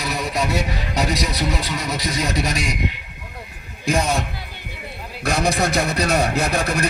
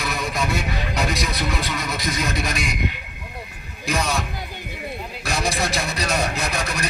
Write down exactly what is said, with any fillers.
होत आहे. अतिशय सुंदर सुंदर बक्षीस या ठिकाणी या ग्रामस्थांच्या वतीनं यात्रा कमिटी